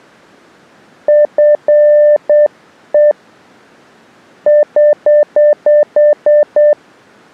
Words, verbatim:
(no speech)